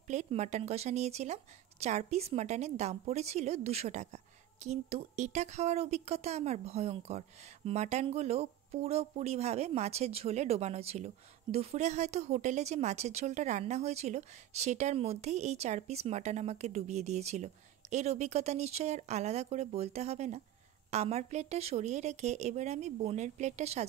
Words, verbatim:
Plate mutton কষা নিয়েছিলাম। চার পিস মাটনের দাম পড়েছিল দুশো টাকা। কিন্তু এটা খাওয়ার অভিজ্ঞতা আমার ভয়ঙ্কর। মাটনগুলো পুরোপুরিভাবে মাছের ঝোলে ডোবানো ছিল। দুপুরে হয়তো হোটেলে যে মাছের ঝোলটা রান্না হয়েছিল সেটার মধ্যেই এই চার পিস মাটন আমাকে ডুবিয়ে দিয়েছিল। এর অভিজ্ঞতা নিশ্চয়ই আর আলাদা করে বলতে হবে না। আমার প্লেটটা সরিয়ে রেখে এবার আমি বোনের প্লেটটা সাজ